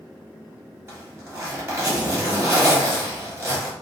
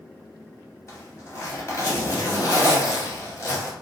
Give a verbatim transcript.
(no speech)